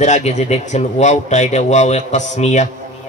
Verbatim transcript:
এর আগে যে দেখছেন ওয়াওটা, এটা ওয়াও এ কাসমিয়া।